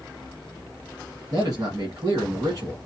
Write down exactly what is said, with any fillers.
That is not made clear in the ritual.